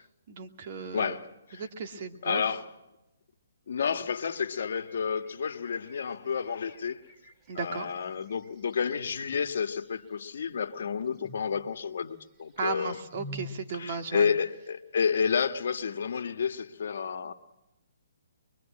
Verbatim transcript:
Donc, Ouais. heu, peut-être que c'est bof. Alors, non, c'est pas ça, c'est que ça va être, euh, tu vois, je voulais venir un peu avant l'été. D'accord. Euh, donc, donc à la limite, juillet, ça, ça peut être possible, mais après en août, on part en vacances au mois d'août. Donc, Ah euh, mince, OK, c'est dommage, ouais. et, et, et là, tu vois, c'est vraiment l'idée, c'est de faire un,